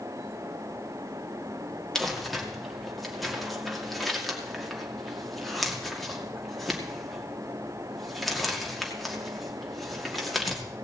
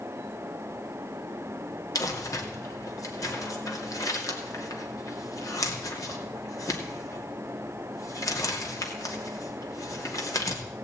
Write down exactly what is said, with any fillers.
(no speech)